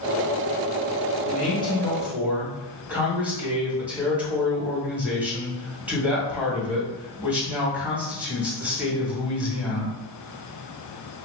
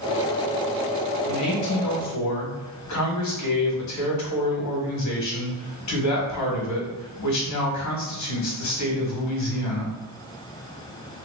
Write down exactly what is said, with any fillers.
In eighteen oh four, Congress gave a territorial organization to that part of it which now constitutes the state of Louisiana.